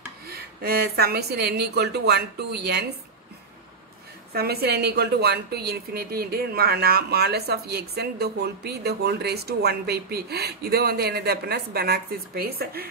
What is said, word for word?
uh, summation n equal to one to n, summation n equal to one to infinity into modulus of xn the whole p the whole raised to one by p. இது வந்து என்னது அப்படினா Banach space.